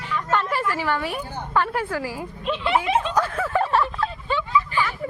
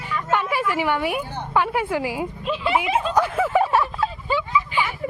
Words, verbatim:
পান খাইছো নি মামি? পান খাইছো নি?